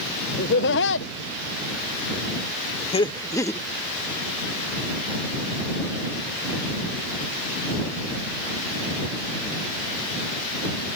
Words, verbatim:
(no speech)